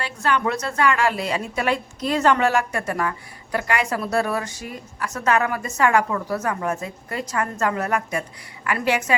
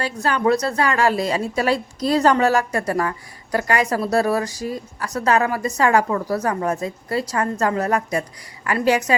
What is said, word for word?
एक जांभूळचं झाड आले आणि त्याला इतकी जांभळं लागतात ना, तर काय सांगू, दरवर्षी असं दारामध्ये साडा पडतो जांभळाचा, इतकं छान जांभळं लागतात. आणि बॅक साईड